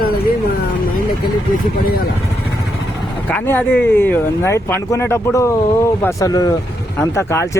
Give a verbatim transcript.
మైండ్లోకి వెళ్ళి తీసి పడేయాల. కానీ అది నైట్ పండుకునేటప్పుడు అసలు అంతా కాల్చి